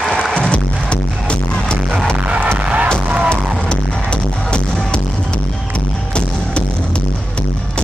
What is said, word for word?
(no speech)